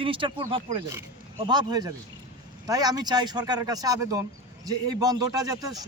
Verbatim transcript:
জিনিসটার প্রভাব পড়ে যাবে, অভাব হয়ে যাবে। তাই আমি চাই সরকারের কাছে আবেদন যে এই বন্ধটা যাতে